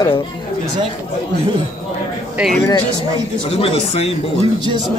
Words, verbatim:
Shut up. Exactly. Hey, even I just made this. I just made the same board. You just made